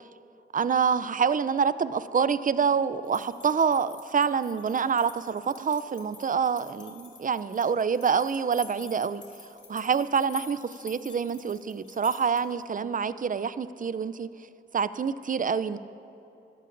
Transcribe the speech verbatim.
أنا هاحاول إن أنا أرتّب أفكاري كده وأحطّها فعلًا بناءً على تصرفاتها في المنطقة ال يعني لا قريّبة أوي ولا بعيدة أوي، وهاحاول فعلًا أحمي خصوصيتي زي ما أنتِ قُلتِ لي. بصراحة يعني الكلام معاكِ ريّحني كتير، وأنتِ ساعدتيني كتير أوي.